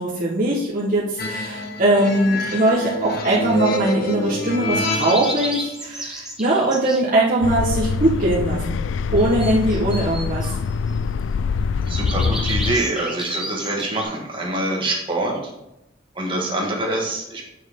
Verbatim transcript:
für mich und jetzt, ähm, höre ich auch einfach mal auf meine innere Stimme, was brauche ich, ne? Und dann einfach mal sich gut gehen lassen, ohne Handy, ohne irgendwas. Super gute Idee. Also, ich glaube, das werde ich machen. Einmal Sport und das andere ist, ich